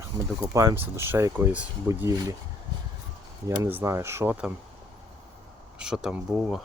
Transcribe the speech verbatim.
Ми докопаємося до ще якоїсь будівлі. Я не знаю, що там, що там було.